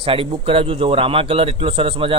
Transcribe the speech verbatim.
Sari book કરાવજો. જો Rama colour એટલો સરસ મજા